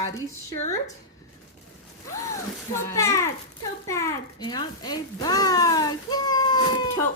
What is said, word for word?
Daddy's shirt. Okay. Tote bag, tote bag. And a bag. Yay! Tote